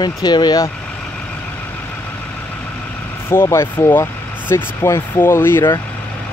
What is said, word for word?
Interior, four by four, six point four liter